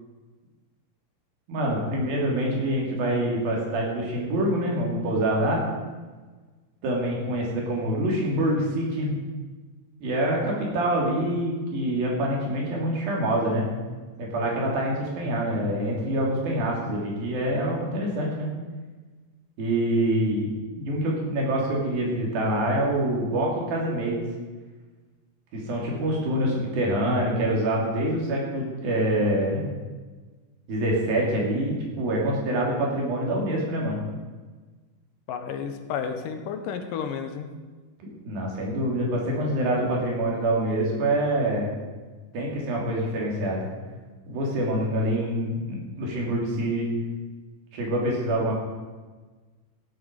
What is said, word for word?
Mano, primeiramente a gente vai para a cidade de Luxemburgo, né? Vamos pousar lá. Também conhecida como Luxembourg City. E é a capital ali que aparentemente é muito charmosa, né? Sem falar que ela tá entre os penhascos, né? Entre alguns penhascos ali, que é algo interessante, né? E, e um que eu- negócio que eu queria visitar lá é o Walking Casemates, que são tipo uns túneis subterrâneos que é usado desde o século eh, dezessete ali, tipo, é considerado patrimônio da Unesco, né, mano? Parece, parece ser importante, pelo menos, hein? Não, sem dúvida, para ser considerado patrimônio da Unesco é tem que ser uma coisa diferenciada. Você, mano, ali em Luxemburgo City, chegou a pesquisar alguma